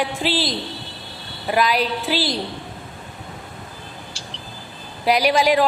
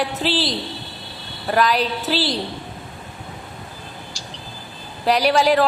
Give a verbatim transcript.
three, right three. पहले वाले